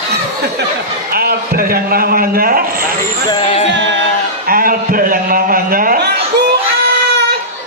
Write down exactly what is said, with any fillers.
Ada yang namanya Aisyah. Ada yang namanya